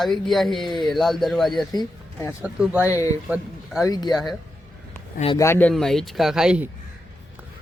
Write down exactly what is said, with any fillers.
આવી ગયા છે લાલ દરવાજાથી. સતુભાઈ આવી ગયા છે ગાર્ડનમાં હિંચકા ખાઈ.